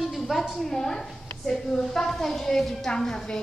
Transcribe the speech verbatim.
Du bâtiment, c'est pour partager du temps avec